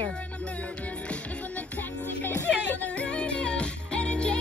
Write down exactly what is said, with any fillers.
Here.